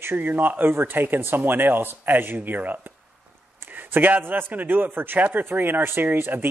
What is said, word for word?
sure you're not overtaking someone else as you gear up. So guys, that's going to do it for chapter three in our series of the